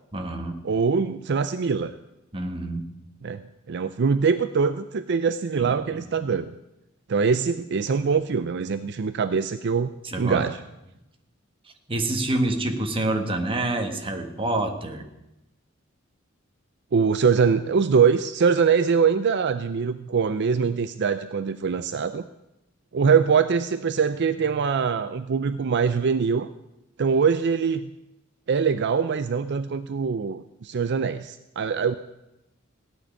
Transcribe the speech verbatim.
Aham. ou você não assimila, Uhum. né? Ele é um filme o tempo todo, você tem de assimilar o que ele está dando. Então, esse, esse é um bom filme, é um exemplo de filme cabeça que eu Você engajo. gosta? Esses filmes tipo Senhor dos Anéis, Harry Potter. O Senhor dos Anéis, os dois. Senhor dos Anéis eu ainda admiro com a mesma intensidade de quando ele foi lançado. O Harry Potter, você percebe que ele tem uma, um público mais juvenil. Então, hoje ele é legal, mas não tanto quanto o Senhor dos Anéis. A- a-